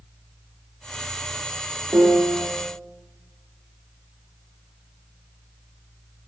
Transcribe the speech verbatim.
(no speech)